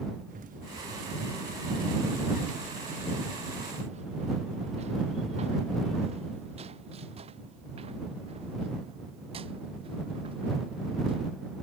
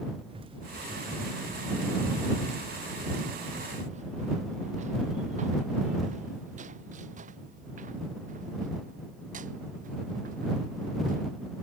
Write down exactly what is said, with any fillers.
(no speech)